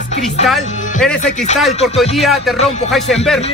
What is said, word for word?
Cristal, eres el cristal porque hoy día te rompo, Heisenberg.